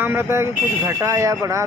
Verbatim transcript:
हमरा तक कुछ घटा या बढ़ा